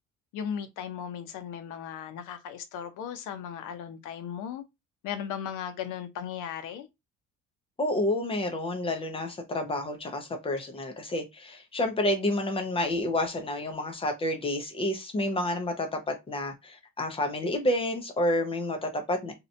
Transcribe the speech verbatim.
Yung me time mo minsan may mga nakakaistorbo sa mga alone time mo? Meron bang mga gano'n pangyayari? Oo, meron lalo na sa trabaho tsaka sa personal kasi siyempre di mo naman maiiwasan na yung mga Saturdays is may mga matatapat na, ah, family events or may matatapat na